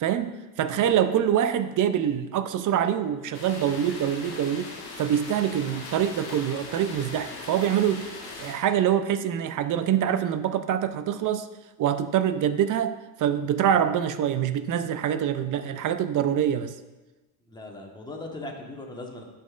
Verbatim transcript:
فاهم؟ فتخيل لو كل واحد جايب الاقصى سرعه عليه وشغال داونلود داونلود داونلود، فبيستهلك الطريق ده كله، الطريق مزدحم. فهو بيعملوا حاجه اللي هو بحيث ان يحجمك، انت عارف ان الباقه بتاعتك هتخلص وهتضطر تجددها، فبتراعي ربنا شويه، مش بتنزل حاجات غير لا الحاجات الضروريه بس. لا لا الموضوع ده طلع كبير وانه لازم